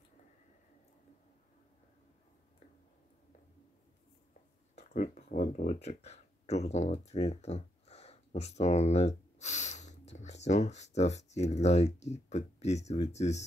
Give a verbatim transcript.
Такой поводочек черного цвета. Ну что, на этом все. Ставьте лайки, подписывайтесь.